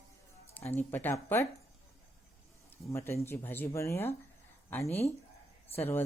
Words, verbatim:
आणि पटापट मटणची भाजी बनवूया आणि सर्व